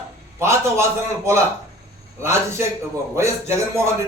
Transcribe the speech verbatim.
పాత వాసనలు పోలా రాజశేఖర్ వైఎస్ జగన్మోహన్ రెడ్డి